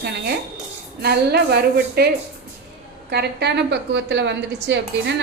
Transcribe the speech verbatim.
நல்லா வறுபட்டு கரெக்டான பக்குவத்தில் வந்துடுச்சு அப்படின்னா